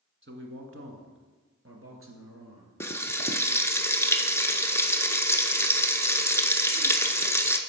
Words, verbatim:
So we walked on, our box in our arm.